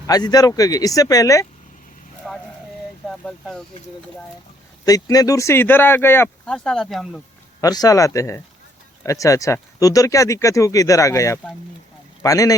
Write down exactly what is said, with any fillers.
आज इधर रुकेंगे। इससे पहले तो इतने दूर से इधर आ गए आप? हर साल आते हैं हम लोग। हर साल आते हैं? अच्छा अच्छा। तो उधर क्या दिक्कत है कि इधर आ गए आप? पानी, पानी। पानी नहीं